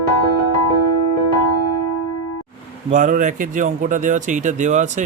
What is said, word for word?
বারোর একের যে অঙ্কটা দেওয়া আছে এইটা দেওয়া আছে,